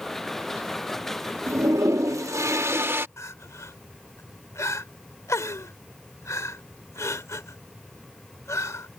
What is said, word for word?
(no speech)